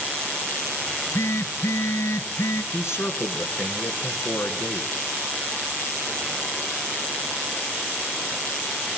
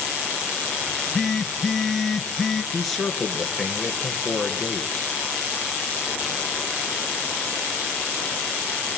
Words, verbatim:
He circled the thing looking for a gate.